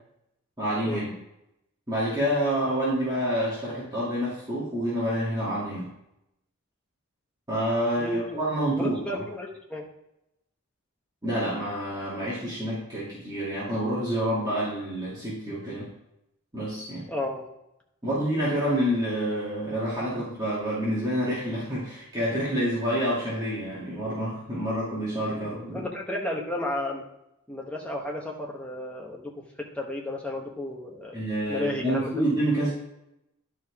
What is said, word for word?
عليه هنا. بعد كده والدي بقى اشترى حتة أرض هنا في السوق، وهنا بقى هنا عندي هنا. فيعتبر أنا خلاص بقى منطقة. كده ما عشتش هناك. لا لا، ما ما عشتش هناك كتير يعني، كنا بنروح زيارات بقى السيتي وكده بس يعني. اه. برضه دي نادرة من ال- الرحلات اللي كنت ب- بالنسبة لي أنا رحلة كانت رحلة أسبوعية أو شهرية يعني، مرة مرة كل شهر كده. انت طلعت رحله قبل كده مع مدرسه او حاجه سفر، آه، ودوكوا في حته بعيده مثلا، ودوكوا آه، آه، ملاهي أنا كلام من في ده؟ قدامي كذا